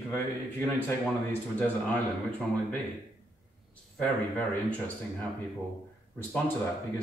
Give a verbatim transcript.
If you can only take one of these to a desert island, which one will it be? It's very, very interesting how people respond to that, because